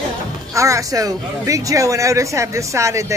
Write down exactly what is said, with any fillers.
All right, so Big Joe and Otis have decided that